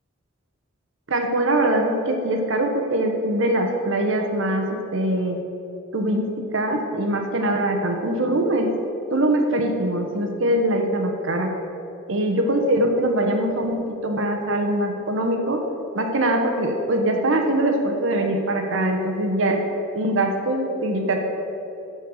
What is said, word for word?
Cancún, la verdad es que sí es caro porque es de las playas más, este, turísticas y más que nada de Cancún. Tulum es, Tulum es carísimo, si no es que es la isla más cara. Eh, yo considero que nos vayamos a un poquito más, a algo más económico, más que nada porque pues ya están haciendo el esfuerzo de venir para acá, entonces ya es un gasto significativo